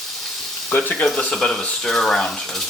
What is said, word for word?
Good to give this a bit of a stir around as